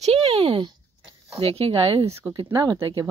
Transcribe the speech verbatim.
ची। देखिए गाइस, इसको कितना पता है कि